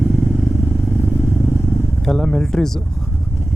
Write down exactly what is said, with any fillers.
ಎಲ್ಲ ಮಿಲ್ಟ್ರೀಸು.